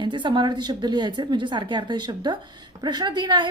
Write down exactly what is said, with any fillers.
यांचे समानार्थी शब्द लिहायचे म्हणजे सारखे अर्थाचे शब्द. प्रश्न तीन आहे